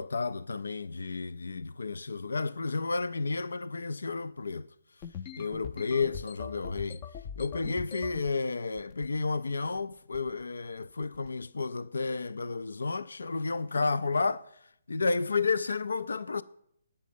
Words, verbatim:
também de, de, de conhecer os lugares. Por exemplo, eu era mineiro, mas não conhecia Ouro Preto. Em Ouro Preto, São João del Rei. Eu peguei, fui, é, peguei um avião, fui, é, fui com a minha esposa até Belo Horizonte, aluguei um carro lá, e daí fui descendo e voltando para